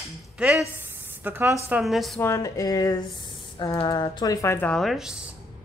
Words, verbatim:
This, the cost on this one is uh, twenty-five dollars.